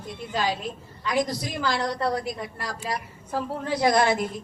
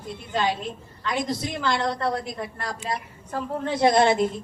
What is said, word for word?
ती जाळली आणि दुसरी मानवतावादी घटना आपल्या संपूर्ण जगाला दिली।